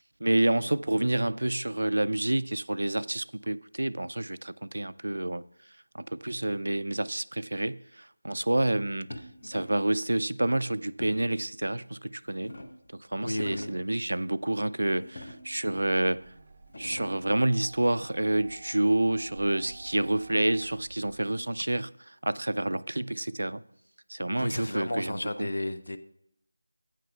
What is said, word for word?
Mais en soi, pour revenir un peu sur euh, la musique et sur les artistes qu'on peut écouter, ben, en soi, je vais te raconter un peu, euh, un peu plus euh, mes, mes artistes préférés. En soi, euh, ça va rester aussi pas mal sur du P N L, et cetera. Je pense que tu connais. Donc vraiment, Oui, c'est oui, c'est de la musique que j'aime beaucoup, rien que sur, euh, sur vraiment l'histoire euh, du duo, sur euh, ce qu'ils reflètent, sur ce qu'ils ont fait ressentir à travers leurs clips, et cetera. C'est vraiment un oui, ça groupe fait euh, vraiment que j'aime ressortir beaucoup. des, des,